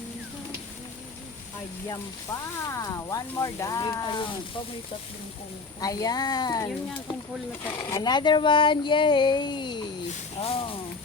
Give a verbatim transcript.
Ayan pa. One more down. Ayan. Yun nga kung full na. Another one. Yay. Oh.